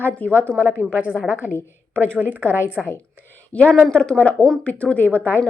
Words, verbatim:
हा दिवा तुम्हाला पिंपळाच्या झाडाखाली प्रज्वलित करायचा आहे. यानंतर तुम्हाला ओम पितृदेवताय